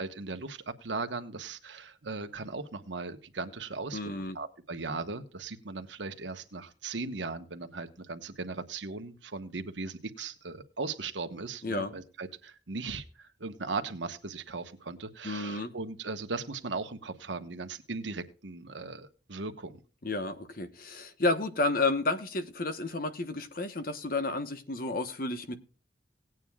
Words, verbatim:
halt in der Luft ablagern, das, äh, kann auch noch mal gigantische Auswirkungen Mhm. haben über Jahre. Das sieht man dann vielleicht erst nach zehn Jahren, wenn dann halt 'ne ganze Generation von Lebewesen X, äh, ausgestorben ist, ne, Ja. weil sie halt nicht irgend 'ne Atemmaske sich kaufen konnte. Mhm. Und, also, das muss man auch im Kopf haben, die ganzen indirekten, äh, Wirkungen. Ja, okay. Ja gut, dann, ähm, danke ich dir für das informative Gespräch und dass du deine Ansichten so ausführlich mit